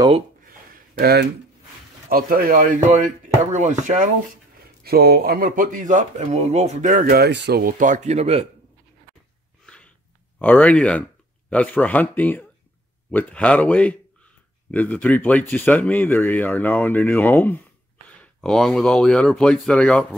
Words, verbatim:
So, and I'll tell you, I enjoy everyone's channels. So I'm going to put these up and we'll go from there, guys. So we'll talk to you in a bit. Alrighty then. That's for hunting with Hadaway. There's the three plates you sent me. They are now in their new home, along with all the other plates that I got from